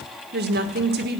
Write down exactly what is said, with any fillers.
There's nothing to be